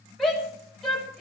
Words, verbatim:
Mister